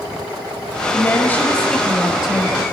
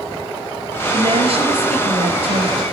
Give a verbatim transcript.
Dimension signal to